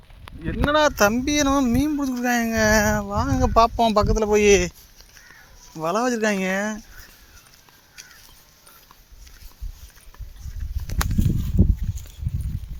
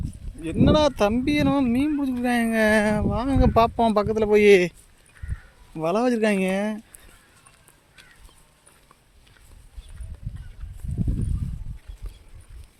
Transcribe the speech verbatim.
என்னடா தம்பி நம்ம மீன் பிடிச்சிருக்காங்க, வாங்க பார்ப்போம். பக்கத்தில் போய் வலை வச்சுருக்காங்க.